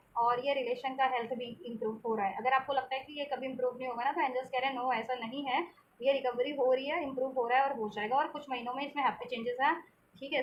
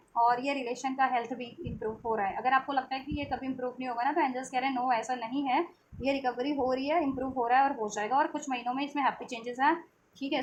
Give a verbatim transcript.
और ये रिलेशन का हेल्थ भी इम्प्रूव हो रहा है। अगर आपको लगता है कि ये कभी इम्प्रूव नहीं होगा ना, तो एंजल्स कह रहे हैं नो, ऐसा नहीं है, ये रिकवरी हो रही है, इम्प्रूव हो रहा है और हो जाएगा, और कुछ महीनों में इसमें हैप्पी चेंजेस हैं, ठीक है।